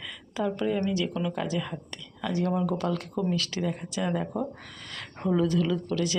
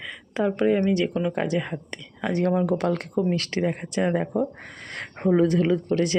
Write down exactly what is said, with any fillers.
তারপরে আমি যে কোনো কাজে হাত দিই। আজকে আমার গোপালকে খুব মিষ্টি দেখাচ্ছে না, দেখো হলুদ হলুদ পরেছে,